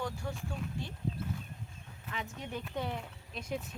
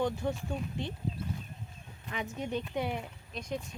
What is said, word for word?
বৌদ্ধ স্তূপটি আজকে দেখতে এসেছি।